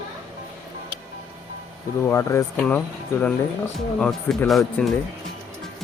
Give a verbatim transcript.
ఇప్పుడు వాటర్ వేసుకున్నాం చూడండి, అవుట్ఫిట్ ఇలా వచ్చింది.